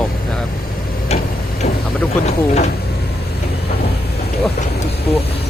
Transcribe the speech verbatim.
นะครับเอามาดูคุณครูคุณครู